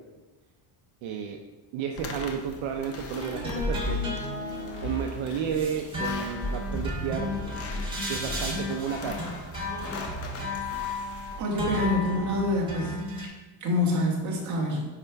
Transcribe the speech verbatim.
Eh, y ese es algo que tú probablemente por lo que vas a hacer. Un metro de nieve, con marcos de esquiar, que es bastante como una cara. Oye, pero yo tengo una duda, pues, ¿cómo sabes pescar?